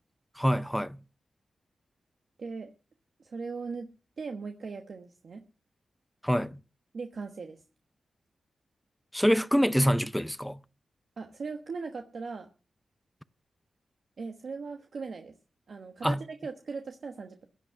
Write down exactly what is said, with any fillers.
はいはい。で、それを塗ってもう一回焼くんですね。はい。で、完成です。それ含めてさんじゅっぷんですか？あ、それを含めなかったら、え、それは含めないです。あの、形あ、だけを作るとしたらさんじゅっぷん。